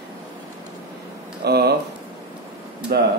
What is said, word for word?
of the